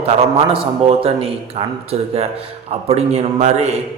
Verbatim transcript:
தரமான சம்பவத்தை நீ காமிச்சிருக்க அப்படிங்கிற மாதிரி